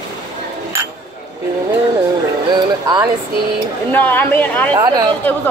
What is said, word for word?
Honesty. No, I'm being honest. I know. It was a